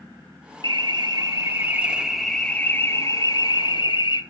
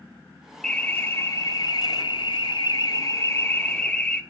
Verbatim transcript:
(no speech)